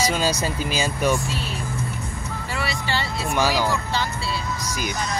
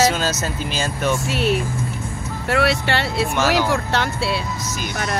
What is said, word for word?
Es un sentimiento. Sí, pero está, es humano. Muy importante. Sí. Para